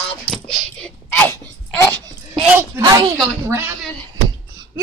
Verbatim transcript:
The dog's going rabid.